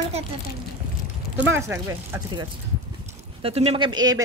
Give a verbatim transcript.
তোমার কাছে রাখবে? আচ্ছা ঠিক আছে, তা তুমি আমাকে এ